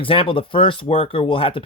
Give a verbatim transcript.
example, the first worker will have to